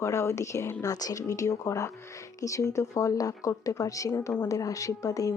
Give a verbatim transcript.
করা, ওইদিকে নাচের ভিডিও করা, কিছুই তো ফল লাভ করতে পারছি না। তোমাদের আশীর্বাদে